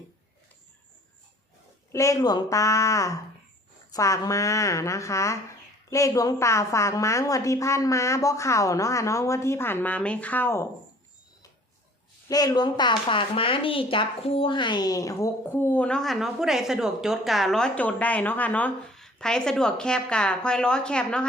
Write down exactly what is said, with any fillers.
เลขหลวงตาฝากมานะคะเลขหลวงตาฝากมางวดที่ผ่านมาบ่เข้าเนาะค่ะเนาะงวดที่ผ่านมาไม่เข้าเลขหลวงตาฝากมานี่จับคู่ให้หกคู่เนาะค่ะเนาะผู้ใดสะดวกจดกะล้อจดได้เนาะค่ะเนาะไผสะดวกแคบกะค่อยล้อแคบเนาะค่ะ